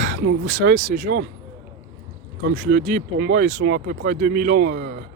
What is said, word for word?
Donc vous savez, ces gens, comme je le dis, pour moi, ils sont à peu près deux mille ans euh,